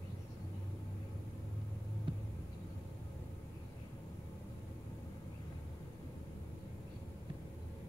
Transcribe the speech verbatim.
(no speech)